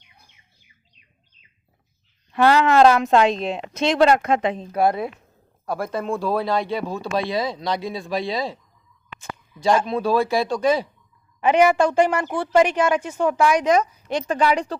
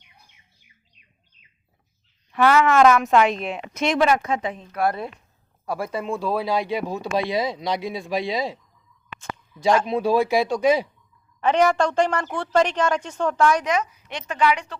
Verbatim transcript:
हाँ हाँ आराम से आई है। ठीक बा रखा तही का रे। अबे तय मुंह धोए ना आई गे। भूत भाई है नागिनेश भाई है जाके मुंह धोए कहे तो के। अरे यार तऊ तई मान कूद परी क्या रचिस होता है दे। एक तो गाड़ी तू